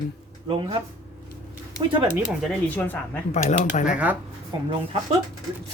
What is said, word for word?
ลงครับอุ้ยถ้าแบบนี้ผมจะได้รีชวนสามไหมไปแล้วไปแล้วครับผมลงทับปุ๊บ